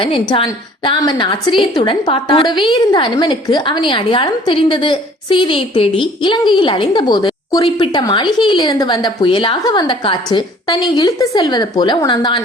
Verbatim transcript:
என்றான். ராமன் ஆச்சரியத்துடன் பார்த்தான். கூடவே இருந்த அனுமனுக்கு அவனை அடையாளம் தெரிந்தது. சீதையை தேடி இலங்கையில் அலைந்த போது குறிப்பிட்ட மாளிகையில் இருந்து வந்த புயலாக வந்த காற்று தன்னை இழுத்து செல்வது போல உணர்ந்தான்.